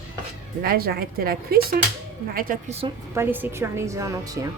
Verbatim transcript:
Là, j'arrête la cuisson. J'arrête la cuisson pour pas laisser cuire les œufs en entier. Hein.